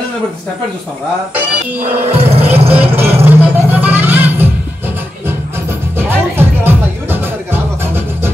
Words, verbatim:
step చూస్తాంరా